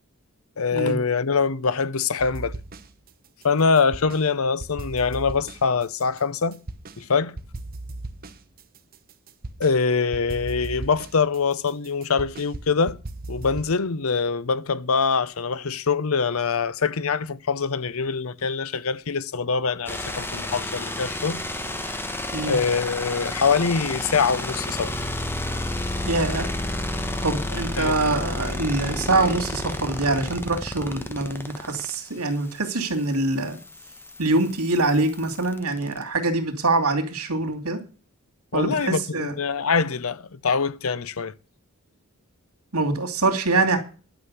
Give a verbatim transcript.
آه، مم. يعني انا بحب الصحيان بدري. فانا شغلي انا اصلا يعني انا بصحى الساعه خمسة الفجر. آه، بفطر واصلي ومش عارف ايه وكده، وبنزل آه، بركب بقى عشان اروح الشغل. انا ساكن يعني في محافظه تانية غير المكان اللي انا شغال فيه، لسه بدور يعني على سكن في المحافظه اللي فيها الشغل. مم. آه، حوالي ساعه ونص سفر. يا طب انت الساعة ونص سفر دي علشان تروح الشغل، ما بتحس يعني ما بتحسش ان ال... اليوم تقيل عليك مثلا؟ يعني حاجة دي بتصعب عليك الشغل وكده، ولا والله بتحس بكون عادي، لا اتعودت يعني شويه. ما بتأثرش يعني؟